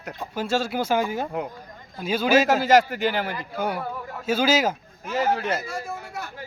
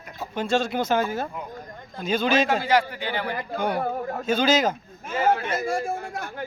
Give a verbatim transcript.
पंच्याहत्तर किंमत सांगायची का? हो. आणि हे जोडी आहे का? कमी जास्त देण्यामध्ये. हो, हे जोडी आहे का? हे जोडी आहे.